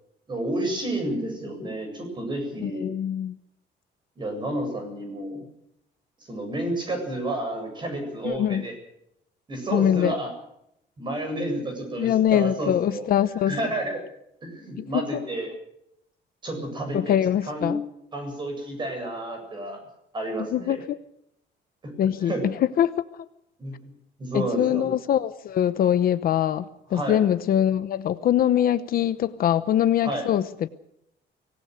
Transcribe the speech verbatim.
美味しいんですよね。ちょっとぜへひ、え。いや、ナナさんにも、そのメンチカツはキャベツ多めうんうん。で、で、ソース多めで。はマヨネーズとちょっとウマヨスターネーズとウスソースを ターソース。混ぜて、ちょっと食べて、わかりちょっと感、ますか？ 感想を聞きたいなーってはありますね。ぜひ。え、そうなんですよ。中濃ソースといえば、私はい。全部中濃、なんかお好み焼きとか、お好み焼きはい。ソースって